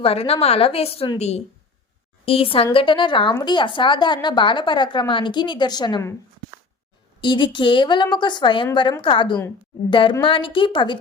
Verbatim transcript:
వర్ణమాల వేస్తుంది. ఈ సంఘటన రాముడి అసాధారణ బాలపరాక్రమానికి నిదర్శనం. ఇది కేవలం ఒక స్వయంవరం కాదు, ధర్మానికి, పవిత్ర